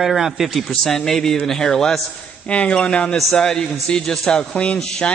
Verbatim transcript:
right around fifty percent, maybe even a hair less. And going down this side, you can see just how clean, shiny